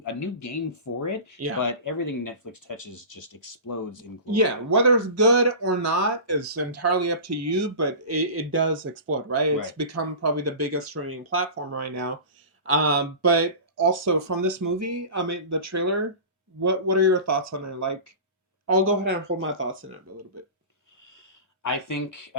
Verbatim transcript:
a new game for it, yeah. but everything Netflix touches just explodes in glory. Yeah, whether it's good or not is entirely up to you, but it, it does explode, right? It's right. become probably the biggest streaming platform right now. Um, but also from this movie, I mean, the trailer, what what are your thoughts on it? Like, I'll go ahead and hold my thoughts in it a little bit. I think